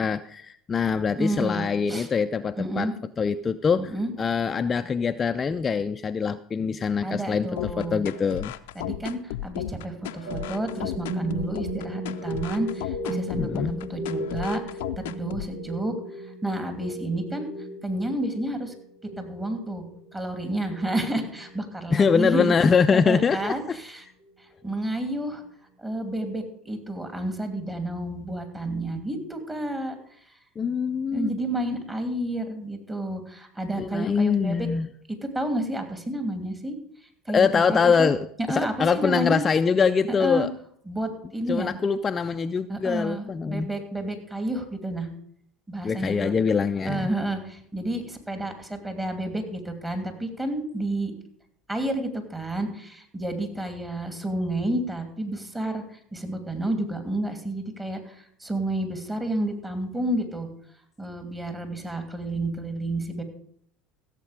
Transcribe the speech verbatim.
Nah, berarti hmm. selain itu ya tempat-tempat hmm. foto itu tuh hmm. uh, ada kegiatan lain nggak yang bisa dilakuin di sana kak selain tuh. foto-foto gitu? Tadi kan habis capek foto-foto, terus makan dulu, istirahat di taman, bisa sambil foto-foto juga, teduh sejuk. Nah, habis ini kan kenyang biasanya harus kita buang tuh kalorinya, bakar lagi. Benar-benar. Kan? Mengayuh uh, bebek itu angsa di danau buatannya gitu kak. Hmm. Jadi main air gitu. Ada kayu-kayu bebek itu, tahu nggak sih apa sih namanya sih? Eh tahu tahu. Ya, aku pernah ngerasain juga gitu. Uh, bot ini. Cuman ya? Aku lupa namanya juga. Uh, lupa namanya. Bebek bebek kayu gitu nah. Bahasanya kayu aja bilangnya. Uh, uh, jadi sepeda sepeda bebek gitu kan, tapi kan di air gitu kan. Jadi kayak sungai tapi besar, disebut danau juga enggak sih. Jadi kayak sungai besar yang ditampung gitu, e, biar bisa keliling-keliling si bebek